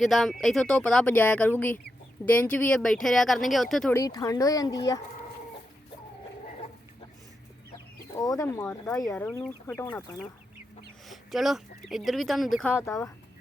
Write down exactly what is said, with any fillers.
ਜਿੱਦਾਂ ਇੱਥੋਂ ਧੁੱਪ ਧੱਪ ਜਾਇਆ ਕਰੂਗੀ, ਦਿਨ 'ਚ ਵੀ ਇਹ ਬੈਠੇ ਰਿਹਾ ਕਰਨਗੇ। ਉੱਥੇ ਥੋੜ੍ਹੀ ਠੰਡ ਹੋ ਜਾਂਦੀ ਆ। ਉਹ ਤਾਂ ਮਰਦਾ ਯਾਰ, ਉਹਨੂੰ ਹਟਾਉਣਾ ਪੈਣਾ। ਚਲੋ ਇੱਧਰ ਵੀ ਤੁਹਾਨੂੰ ਦਿਖਾਤਾ ਵਾ।